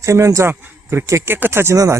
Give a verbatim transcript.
세면장 그렇게 깨끗하지는 않